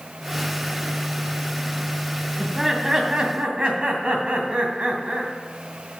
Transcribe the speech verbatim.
(no speech)